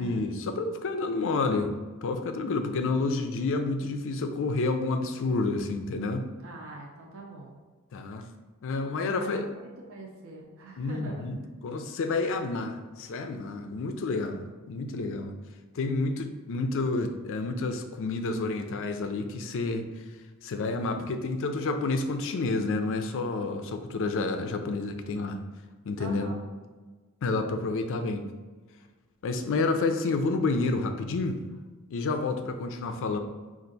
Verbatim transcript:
E só para não ficar dando mole, pode ficar tranquilo, porque na luz de dia é muito difícil ocorrer algum absurdo, assim, entendeu? Ah, então tá bom. Tá. É, Mayara, Vou foi. muito conhecer. Uhum. Você vai amar, você vai amar. Muito legal, muito legal. Tem muito, muito, é, muitas comidas orientais ali que você, você vai amar, porque tem tanto japonês quanto chinês, né? Não é só, só cultura ja- japonesa que tem lá, entendeu? Aham. É lá para aproveitar bem. Mas, Mayara, faz assim, eu vou no banheiro rapidinho e já volto para continuar falando.